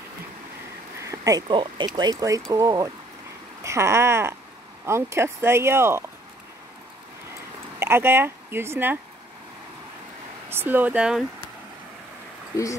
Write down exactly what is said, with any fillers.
아이고 아이고 아이고 아이고 다 엉켰어요. 아가야, 유진아, slow down. 유진.